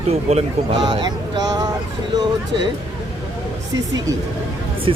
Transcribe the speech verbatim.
একটু বলেন, খুব ভালো হয়। একটা ছিল হচ্ছে সিসিই